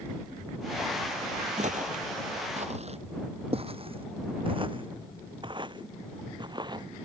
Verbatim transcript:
(no speech)